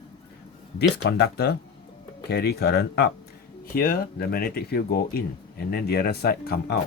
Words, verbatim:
This conductor carry current up. Here the magnetic field go in, and then the other side come out.